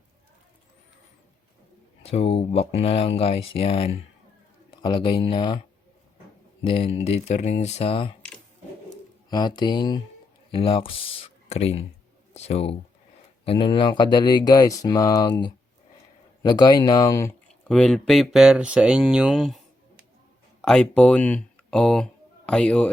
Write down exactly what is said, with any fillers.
So back na lang guys, yan nakalagay na. Then dito rin sa ating lock screen. So ganun lang kadali guys mag lagay ng wallpaper sa inyong iPhone o iOS.